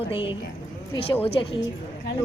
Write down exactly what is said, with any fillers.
they fish O J T